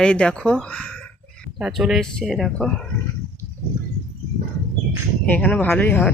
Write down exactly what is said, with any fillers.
এই দেখো তা চলে এসছে, দেখো এখানে ভালোই হয়।